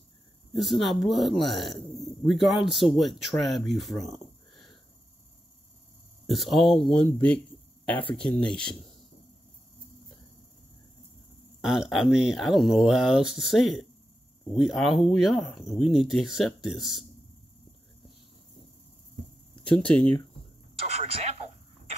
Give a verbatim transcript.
It's in our bloodline, regardless of what tribe you're from. It's all one big African nation. I, I mean, I don't know how else to say it. We are who we are. And we need to accept this. Continue. So, for example, if